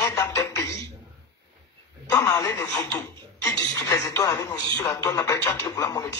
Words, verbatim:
dans tes pays. Pas m'aller des photos qui discutent les étoiles avec nous sur la toile, là-bas, tu as pour la monétisation.